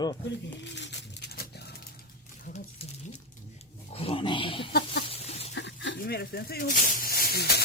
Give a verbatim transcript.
그러게. 그러네. 이메일 쓴 수용.